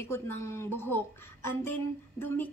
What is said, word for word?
ikot ng buhok, and then dumikit